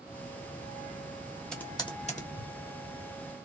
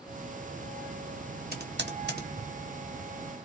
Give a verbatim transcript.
(no speech)